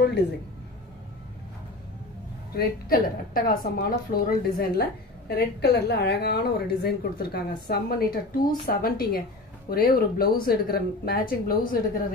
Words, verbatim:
Design red colour அட்டகாசமான floral டிசைன்ல red கலர்ல அழகான ஒரு டிசைன் கொடுத்திருக்காங்க. செம்ம நீட்டா. டூ செவன்ட்டிங்க. ஒரே ஒரு பிளவுஸ் எடுக்கிற மேட்சிங் பிளவுஸ் எடுக்கிற